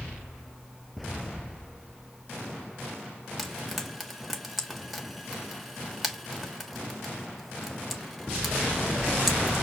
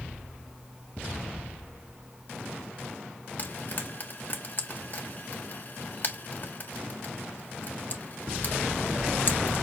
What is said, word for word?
(no speech)